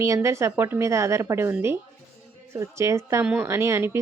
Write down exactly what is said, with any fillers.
మీ అందరి సపోర్ట్ మీద ఆధారపడి ఉంది. సో చేస్తాము అని అనిపి